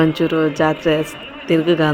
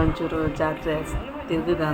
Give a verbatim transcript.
ಒಂಚೂರು ಜಾತ್ರೆ ತಿರುಗಗ